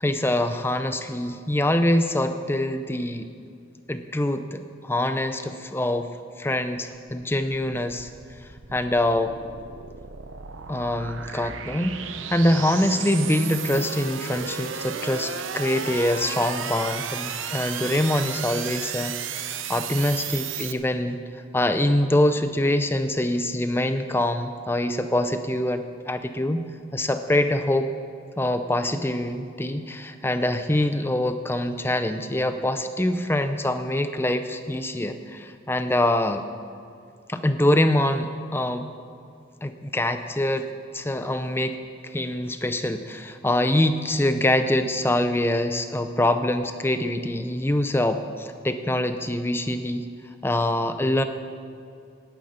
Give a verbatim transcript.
Yes, uh, honestly, he always uh, tell the uh, truth, honest of, of friends, genuineness, and uh, um, Cartman. And I honestly build a trust in friendship. The trust create a strong bond. And Doraemon is always uh, optimistic, even uh, in those situations. Uh, is remain calm. Uh, is a positive at- attitude. A separate hope, uh, positivity, and uh, he'll overcome challenge. Yeah, positive friends uh, make life easier. And uh, Doraemon uh, gadgets uh, make him special. Uh, each uh, gadget solves uh, problems, creativity, use of technology, visually, uh, learn